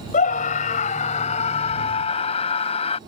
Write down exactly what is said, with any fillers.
(no speech)